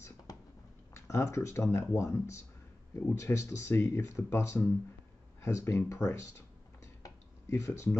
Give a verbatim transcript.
After it's done that once, it will test to see if the button has been pressed. If it's not